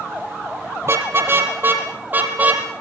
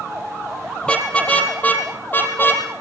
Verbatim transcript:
(no speech)